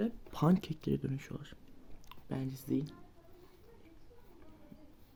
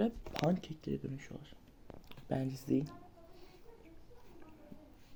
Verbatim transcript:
Ve pankeklere dönüşüyorlar. Bence izleyin.